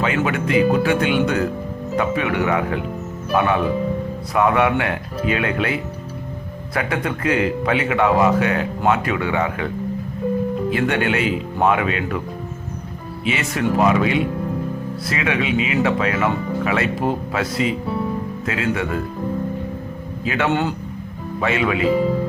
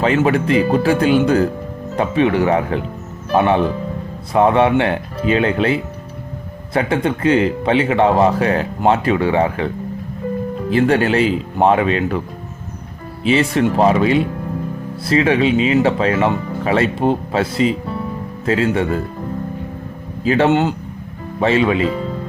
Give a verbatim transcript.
பயன்படுத்தி குற்றத்திலிருந்து தப்பி விடுகிறார்கள். ஆனால் சாதாரண ஏழைகளை சட்டத்திற்கு பலிகடாவாக மாற்றிவிடுகிறார்கள். இந்த நிலை மாற வேண்டும். இயேசுவின் பார்வையில் சீடர்கள் நீண்ட பயணம், களைப்பு, பசி தெரிந்தது. இடமும் வயல்வெளி.